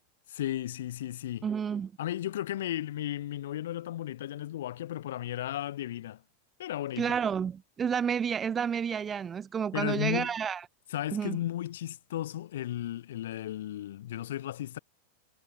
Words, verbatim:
Sí, sí, sí, sí. Ujú. A mí yo creo que mi, mi, mi novia no era tan bonita allá en Eslovaquia, pero para mí era divina. Era bonita. Claro, es la media, es la media ya, ¿no? Es como Pero cuando es llega. muy, ¿sabes qué es Ujú. muy chistoso? El, el, el- yo no soy racista,